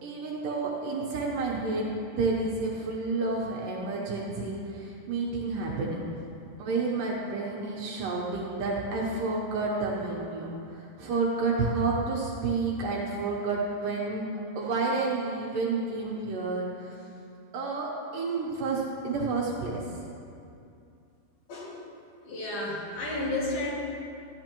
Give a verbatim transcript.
Even though inside my head there is a full of emergency meeting happening, where my brain is shouting that I forgot the menu, forgot how to speak, and forgot when why I even came here. Uh, in first in the first place. Yeah, I understand